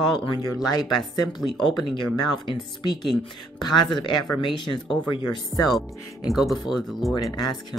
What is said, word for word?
on your life by simply opening your mouth and speaking positive affirmations over yourself, and go before the Lord and ask him